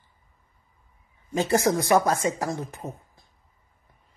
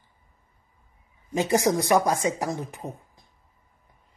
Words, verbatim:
Mais que ce ne soit pas sept ans de trop.